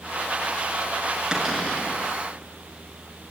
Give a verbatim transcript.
(no speech)